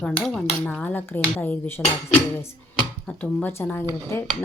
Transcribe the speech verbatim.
ಇಟ್ಕೊಂಡು ಒಂದು ನಾಲ್ಕರಿಂದ ಐದು ವಿಷಲ್ ಹಾಕಿಸ್ತೀವಿ ಗೈಸ್. ಅದು ತುಂಬ ಚೆನ್ನಾಗಿರುತ್ತೆ.